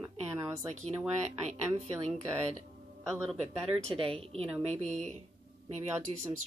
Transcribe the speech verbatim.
and I was like, you know what, I am feeling good, a little bit better today. You know, maybe maybe I'll do some